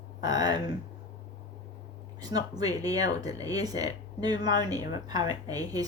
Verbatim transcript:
Um, it's not really elderly, is it? Pneumonia, apparently. His